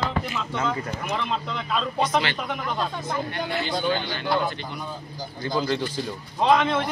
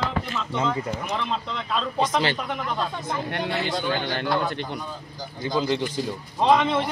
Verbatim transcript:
রিপন রিপন ছিল।